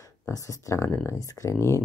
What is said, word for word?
na sa strane najiskrenije.